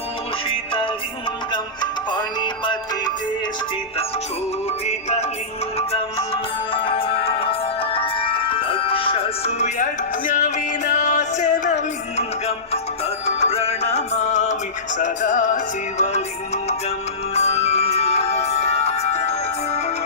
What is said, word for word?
భూషితలింగం పణిపతి వేష్టిత శోభితలింగం దక్షసుయజ్ఞ వినాశనలింగం తత్ప్రణమామి సదా శివలింగం